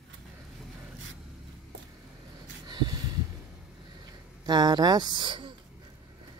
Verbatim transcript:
Taras.